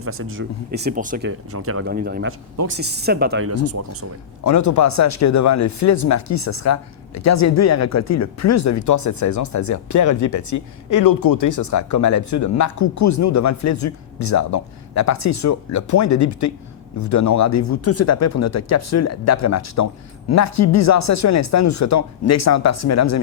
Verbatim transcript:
facette du jeu. Mm-hmm. Et c'est pour ça que Jonquière a gagné le dernier match. Donc, c'est cette bataille-là mm-hmm. ce soir qu'on saurait. On note au passage que devant le filet du marquis, ce sera le gardien de but ayant récolté le plus de victoires cette saison, c'est-à-dire Pierre-Olivier Pétier. Et de l'autre côté, ce sera, comme à l'habitude, Marco Cousineau devant le filet du Blizzard. Donc, la partie est sur le point de débuter. Nous vous donnons rendez-vous tout de suite après pour notre capsule d'après-match. Donc, Marquis Blizzard, session à l'instant. Nous vous souhaitons une excellente partie, mesdames et messieurs.